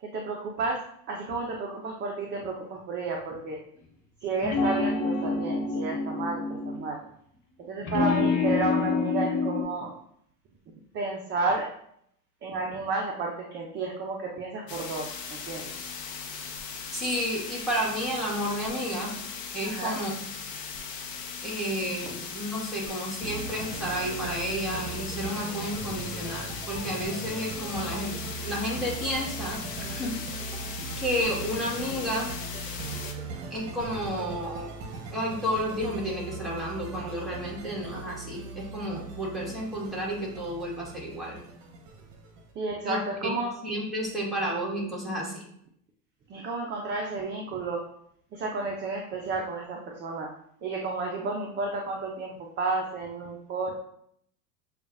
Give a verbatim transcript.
que te preocupas, así como te preocupas por ti, te preocupas por ella, porque si ella está bien, tú estás bien, si ella está mal, tú estás mal. Entonces para mí, querer a una amiga es como pensar en alguien más aparte que en ti, es como que piensas por dos, ¿entiendes? Sí, y para mí el amor de amiga es Ajá. como, eh, no sé, como siempre estar ahí para ella y ser un apoyo incondicional, porque a veces es como la gente, la gente piensa que una amiga es como, ay, todos los días me tiene que estar hablando, cuando realmente no es así, es como volverse a encontrar y que todo vuelva a ser igual. Sí, exacto. Que como siempre esté para vos y cosas así. Es como encontrar ese vínculo, esa conexión especial con esa persona. Y que como decimos, no importa cuánto tiempo pase, no importa.